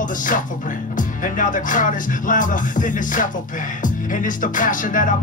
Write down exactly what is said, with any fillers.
all the suffering, and now the crowd is louder than it's ever been, and it's the passion that I